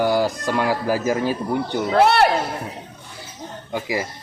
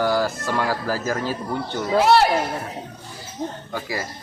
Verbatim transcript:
uh, semangat belajarnya itu muncul. Oke. Okay.